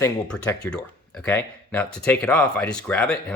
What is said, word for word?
thing will protect your door, okay? Now to take it off, I just grab it and